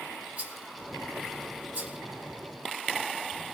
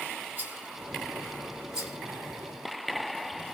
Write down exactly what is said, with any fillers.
(no speech)